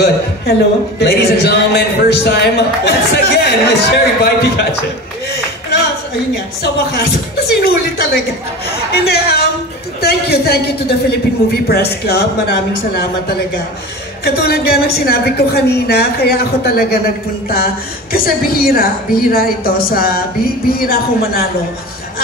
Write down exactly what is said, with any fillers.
Good. Hello. Ladies and gentlemen, first time, once again, Miss Cherry Pie Picache. No, ayun nga, sa wakas, sinulit talaga. And, um, thank you, thank you to the Philippine Movie Press Club. Maraming salamat talaga. Katulad nga ng sinabi ko kanina, kaya ako talaga nagpunta. Kasi bihira, bihira ito sa, bihira akong manalo.